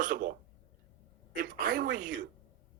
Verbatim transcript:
First of all, if I were you,